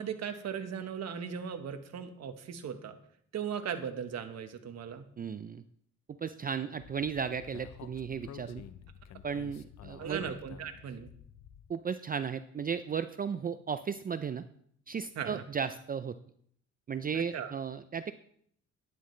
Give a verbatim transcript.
मध्ये काय फरक जाणवला आणि जेव्हा वर्क फ्रॉम ऑफिस होता, तेव्हा काय बदल जाणवायचं तुम्हाला? हं. खूपच छान आठवणी जाग्या The केल्यात hot तुम्ही हे विचारून. protein can पण cause a अ, सांगा lot ना of कोणत्या damage. आठवणी? खूपच छान आहेत. म्हणजे वर्क फ्रॉम हो ऑफिसमध्ये ना, शिस्त हां, हां. जास्त होती. म्हणजे अच्छा. अ, त्यात एक